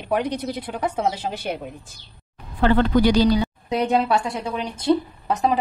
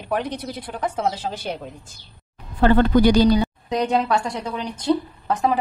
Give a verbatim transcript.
এরপরে কিছু কিছু ছোট কাজ তোমাদের সঙ্গে শেয়ার করে দিচ্ছি। ফটাফট পুজো দিয়ে নিলাম। তো এই যে আমি পাস্তা সেদ্ধ করে নিচ্ছি। পাস্তা মোটা